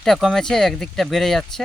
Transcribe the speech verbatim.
দিকটা কমেছে, একদিকটা বেড়ে যাচ্ছে।